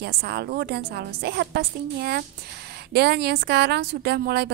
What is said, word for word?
bahagia selalu dan selalu sehat pastinya. Dan yang sekarang sudah mulai